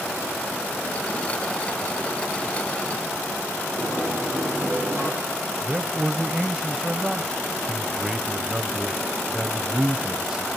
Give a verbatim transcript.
That was the ancient phenomenon, greater number than the Buddhas.